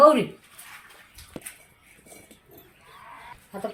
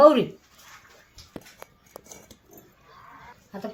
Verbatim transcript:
गौरी आता